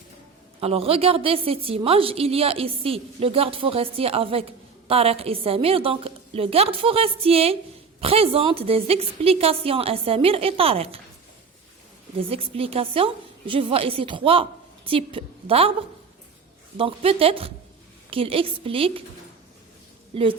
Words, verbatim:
Alors, regardez cette image. Il y a ici le garde forestier avec Tariq et Samir. Donc, le garde forestier présente des explications à Samir et Tariq. Des explications. Je vois ici trois types d'arbres. Donc, peut-être qu'il explique le